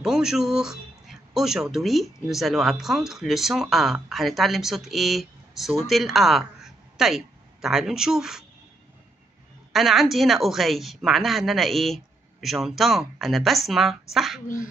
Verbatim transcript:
Bonjour. Aujourd'hui, nous allons apprendre le son A. هنتعلم صوت إيه؟ صوت الأ. طيب تعالوا نشوف. أنا عندي هنا أغي، معناها إن أنا إيه؟ j'entends، أنا بسمع، صح؟